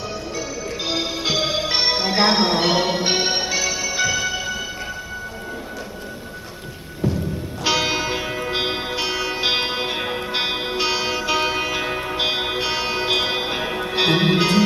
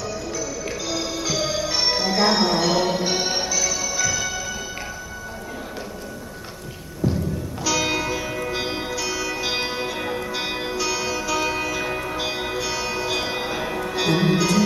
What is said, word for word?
大家好。